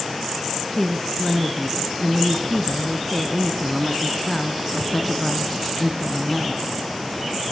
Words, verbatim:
He was splendid, and when you see her, they say anything unless it's foul or sexual violence, and so on and on.